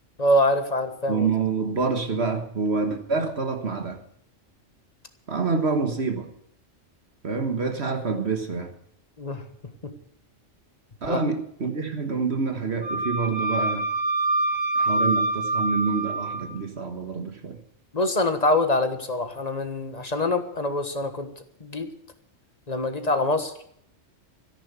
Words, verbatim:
اه عارف عارف هو فاهم قصدي. ما بيقدرش بقى، هو ده اختلط مع ده، عمل بقى مصيبة. فاهم، مبقتش عارف البسه يعني. يعني ودي حاجة من ضمن الحاجات. وفي برضه بقى حوار انك تصحى من النوم ده لوحدك، دي صعبة برضه شوية. بص انا متعود على دي بصراحه، انا من عشان انا انا بص انا كنت جيت لما جيت على مصر